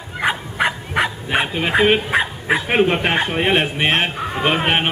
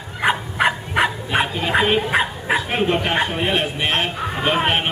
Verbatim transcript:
De elkövetőt, és felugatással jeleznie a gazdának,